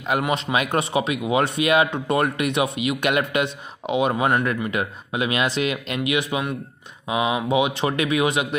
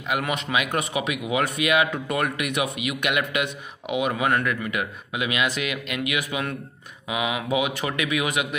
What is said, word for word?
almost microscopic wolffia to tall trees of eucalyptus over one hundred metre. मतलब यहाँ से angiosperm बहुत छोटे भी हो सकते